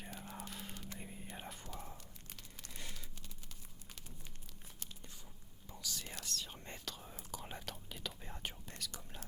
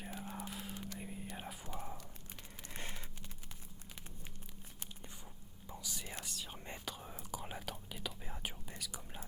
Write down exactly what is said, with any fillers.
Et à la fois, il faut penser à s'y remettre quand la tem- les températures baissent comme là,